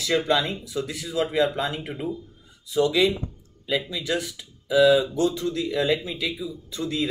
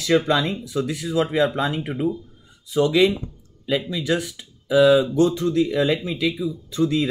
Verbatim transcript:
year planning. So this is what we are planning to do. So again, let me just uh, go through the uh, let me take you through the